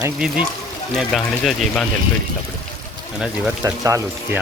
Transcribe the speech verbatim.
નાખી દીધી ને ગાંઠ જો જે બાંધેલ પડી આપણે અને હજી વરસાદ ચાલુ જ છે.